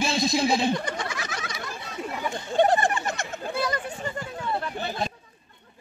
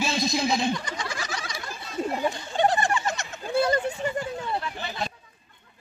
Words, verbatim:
Yang sisikan gading.